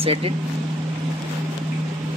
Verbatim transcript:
set it.